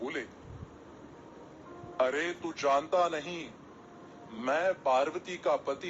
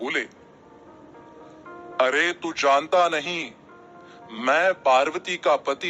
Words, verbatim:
बोले, अरे तू जानता नहीं, मैं पार्वती का पति